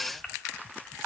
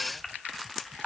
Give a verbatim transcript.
(no speech)